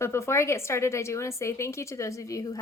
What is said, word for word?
But before I get started, I do want to say thank you to those of you who have